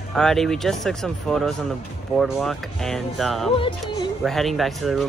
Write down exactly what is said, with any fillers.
Alrighty, we just took some photos on the boardwalk and um, we're heading back to the room.